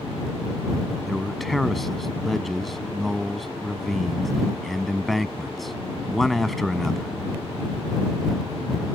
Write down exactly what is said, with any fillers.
There were terraces, ledges, knolls, ravines, and embankments, one after another.